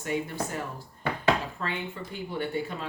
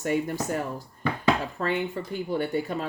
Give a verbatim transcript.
save themselves. I'm praying for people that they come out